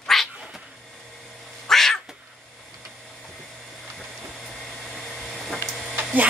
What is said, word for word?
Ja.